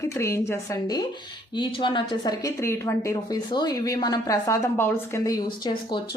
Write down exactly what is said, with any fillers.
Three inches అండి. Each one వచ్చేసరికి three twenty rupees. ఇవి మనం ప్రసాదం బౌల్స్ కింద యూస్ చేసుకోవచ్చు.